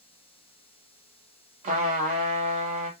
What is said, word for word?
Uh...